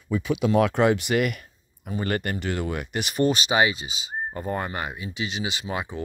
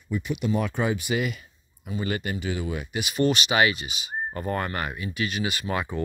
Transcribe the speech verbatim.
We put the microbes there and we let them do the work. There's four stages of I M O, Indigenous Microorganisms.